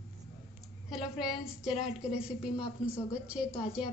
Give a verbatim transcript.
Hello friends, જરા હટકે રેસીપીમાં આપનું સ્વાગત છે। તો આજે